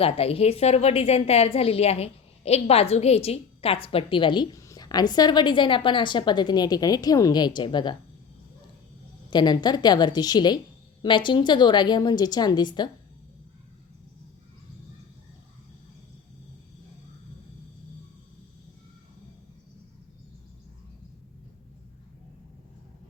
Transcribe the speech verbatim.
आता हे सर्व डिझाईन तयार झालेली आहे. एक बाजू घ्यायची काचपट्टीवाली आणि सर्व डिझाईन आपण अशा पद्धतीने या ठिकाणी ठेवून घ्यायचे आहे बघा. त्यानंतर त्यावरती शिलाई मॅचिंगचा दोरा घ्या म्हणजे छान दिसतं.